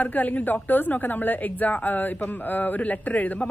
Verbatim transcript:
അല്ലെങ്കിൽ ഡോക്ടേഴ്സിനൊക്കെ നമ്മൾ എക്സാം ഇപ്പം ഒരു ലെറ്റർ എഴുതുമ്പോൾ